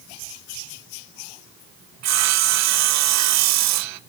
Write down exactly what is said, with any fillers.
(no speech)